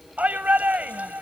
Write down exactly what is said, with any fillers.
Are you ready?